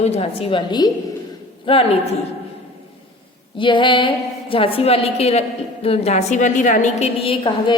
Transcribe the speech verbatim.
झांसी वाली रानी थी। यह झांसी वाली के झांसी वाली रानी के लिए कहा गया